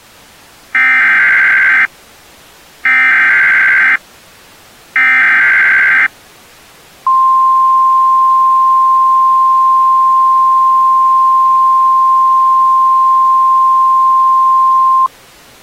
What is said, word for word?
(no speech)